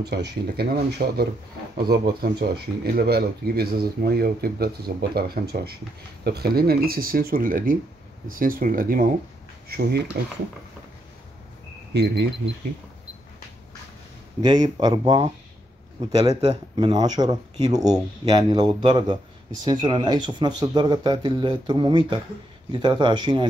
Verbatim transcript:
خمسة وعشرين، لكن انا مش هقدر اظبط خمسة وعشرين الا بقى لو تجيب ازازه ميه وتبدا تظبطها على خمسة وعشرين. طب خلينا نقيس السنسور القديم. السنسور القديم اهو، شو هير الفا هير هير هير هير جايب أربعة وتلاتة من عشرة كيلو اوم. يعني لو الدرجه السنسور انا قايسه في نفس الدرجه بتاعت الترمومتر دي تلاتة وعشرين، يعني